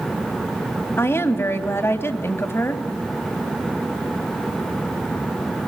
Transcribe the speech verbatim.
I am very glad I did think of her.